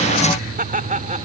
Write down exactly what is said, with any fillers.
(no speech)